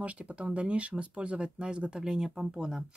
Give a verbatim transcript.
можете потом в дальнейшем использовать на изготовление помпона.